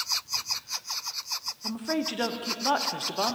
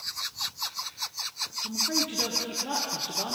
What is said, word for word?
I'm afraid you don't speak much, Mister Bond.